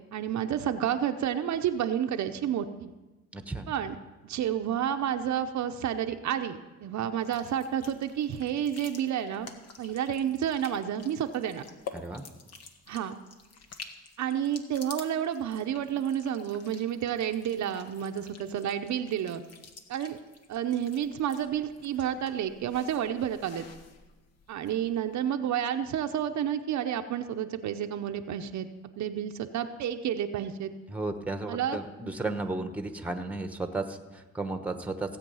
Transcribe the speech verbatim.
आणि माझा सगळा खर्च आहे ना माझी बहीण करायची मोठी. अच्छा. पण जेव्हा माझं फर्स्ट सॅलरी आली तेव्हा माझं असं आठवत होतं की हे जे बिल आहे ना पहिला रेंटचं आहे ना माझं मी स्वतः देणार. अरे वा. हां. आणि तेव्हा मला एवढं भारी वाटलं म्हणून सांगू. म्हणजे मी तेव्हा रेंट दिला, माझं स्वतःचं लाईट बिल दिलं. कारण नेहमीच माझं बिल ती भरत आले किंवा माझे वडील भरत आलेत. आणि नंतर मग वयानुसार असं होतं ना की अरे आपण स्वतःचे पैसे कमवले पाहिजेत, आपले बिल स्वतः पे केले पाहिजेत. हो, ते असं मला वाटतं दुसऱ्यांना बघून किती छान आहे ना हे स्वतःच कमवतात, स्वतःच